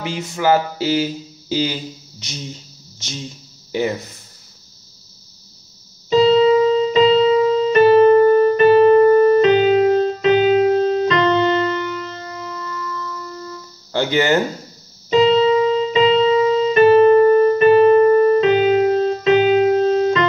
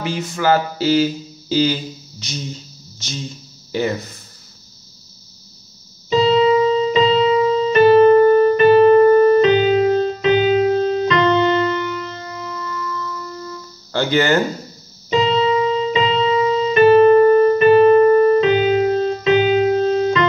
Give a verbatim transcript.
B flat A, A, G, G, F. Again.